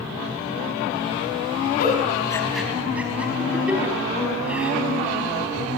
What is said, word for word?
(no speech)